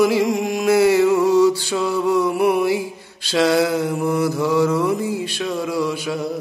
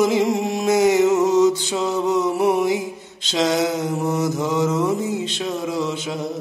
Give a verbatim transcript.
নিম্নে উৎসবময়ী শ্যাম ধরণী সরসা।